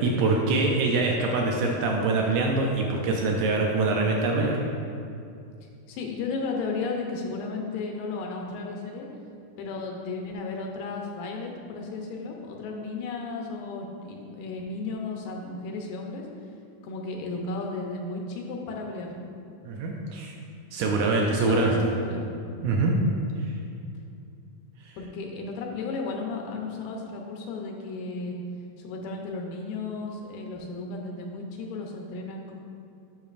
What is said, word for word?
y por qué ella es capaz de ser tan buena peleando y por qué se la entregaron como la reventa al mayor. Sí, yo tengo la teoría de que seguramente no lo van a mostrar en la serie, pero deben haber otras Violet, por así decirlo, otras niñas o eh, niños, o sea, mujeres y hombres, como que educados desde muy chicos para pelear. Uh-huh. Seguramente, seguramente. Uh-huh. Porque en otras películas igual han usado ese recurso de que supuestamente los niños eh, los educan desde muy chicos, los entrenan